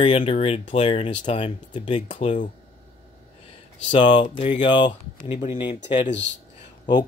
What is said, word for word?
Very underrated player in his time, the big clue. So, there you go. Anybody named Ted is okay.